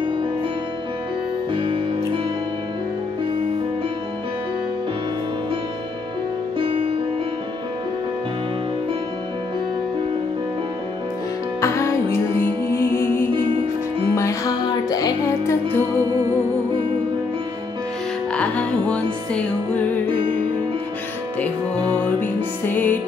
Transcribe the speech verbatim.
At the door, I won't say a word. They've all been said